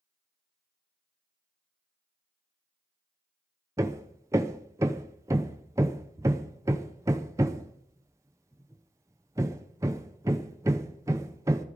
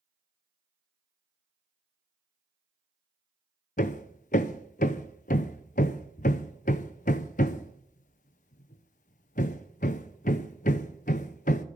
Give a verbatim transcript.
(no speech)